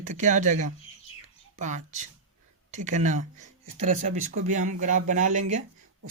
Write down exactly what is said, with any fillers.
तो क्या आ जाएगा पाँच, ठीक है ना। इस तरह से अब इसको भी हम ग्राफ बना लेंगे।